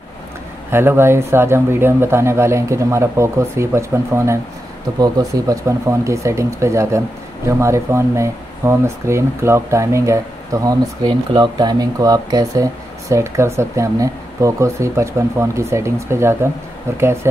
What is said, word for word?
hello guys, आज हम video में बताने वाले हैं कि जो हमारा पोको सी पचपन फ़ोन है, तो पोको सी पचपन फ़ोन की सेटिंग्स पे जाकर जो हमारे फ़ोन में होम स्क्रीन क्लॉक टाइमिंग है, तो होम स्क्रीन क्लॉक टाइमिंग को आप कैसे सेट कर सकते हैं अपने पोको सी पचपन फ़ोन की सेटिंग्स पे जाकर, और कैसे